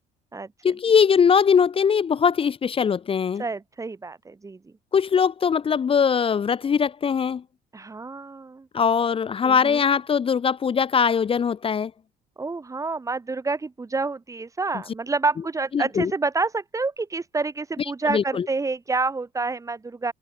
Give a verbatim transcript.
अच्छा। क्योंकि ये जो नौ दिन होते हैं ना, ये बहुत ही स्पेशल होते हैं। शायद सही बात है। जी, जी। कुछ लोग तो मतलब व्रत भी रखते हैं। हाँ। और हुँ, हमारे हुँ। यहाँ तो दुर्गा पूजा का आयोजन होता है। ओह! हाँ, माँ दुर्गा की पूजा होती है ऐसा? जी, मतलब आप कुछ अ अच्छे बिल्कुल। से बता सकते हो कि किस तरीके से बिल्कुल, पूजा बिल्कुल। करते हैं? क्या होता है माँ दुर्गा